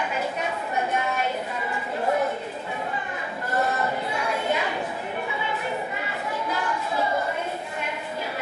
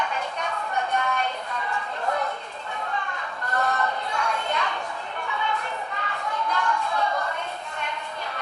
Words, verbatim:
Tadi kan sebagai orang guru gitu, uh, bisa aja kita mengikuti tren yang